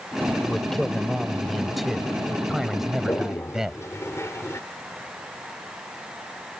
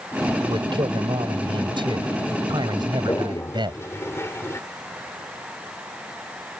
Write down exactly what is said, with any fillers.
would kill their mom and them too. Crime is never done in bed.